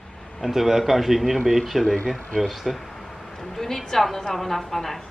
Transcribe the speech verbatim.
En terwijl kan je hier een beetje liggen, rusten. Doe niets anders dan vanaf vannacht.